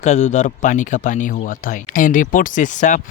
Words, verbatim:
का उधर पानी का पानी हुआ था। एंड रिपोर्ट से साफ